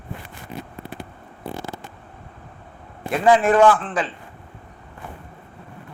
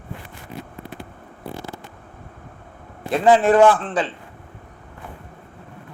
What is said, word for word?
என்ன நிர்வாகங்கள்?